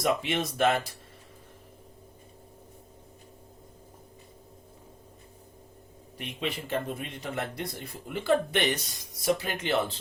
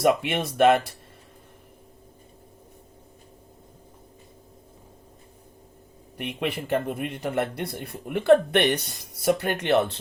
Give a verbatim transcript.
appeals that the equation can be rewritten like this. If you look at this separately also,